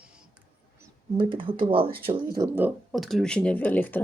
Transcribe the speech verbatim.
Ми підготувалися з чоловіком до відключення електро.